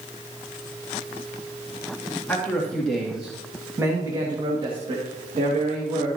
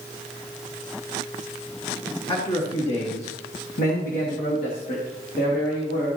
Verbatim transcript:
After a few days, men began to grow desperate. Their very word